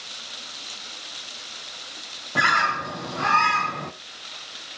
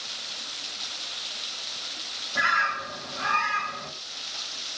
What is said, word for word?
(no speech)